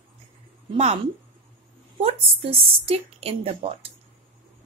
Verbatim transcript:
Mum, what's this stick in the bottom?